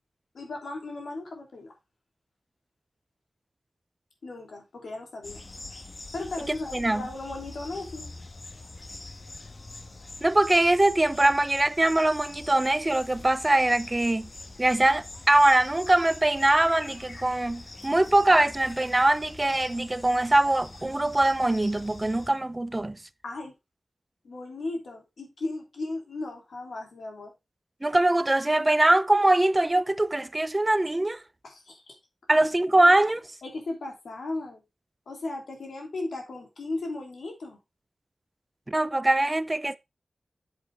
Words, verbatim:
Mi, mamá, mi mamá nunca me peinó. Nunca, porque ella no sabía. Pero también, ¿y qué te peinaba? Los moñitos necios. No, porque en ese tiempo la mayoría teníamos los moñitos necios. Lo que pasa era que le hacían. Ahora nunca me peinaban ni que con. Muy pocas veces me peinaban ni que, ni que con esa un grupo de moñitos, porque nunca me gustó eso. Ay, moñito. ¿Y quién, quién? No, jamás, mi amor. Nunca me gustó. Si me peinaban con moñitos, yo, ¿qué tú crees? ¿Que yo soy una niña? ¿A los cinco años? Es que se pasaban. O sea, te querían pintar con quince moñitos. No, porque había gente que